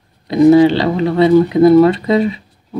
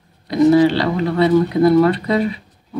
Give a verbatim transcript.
النار الأول لغاية ما كده الماركر